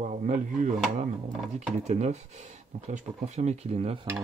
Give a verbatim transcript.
Mal vu, voilà, mais on m'a dit qu'il était neuf. Donc là, je peux confirmer qu'il est neuf. Hein.